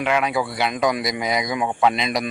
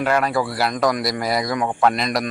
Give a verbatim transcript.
రావడానికి ఒక గంట ఉంది, మ్యాక్సిమం ఒక పన్నెండు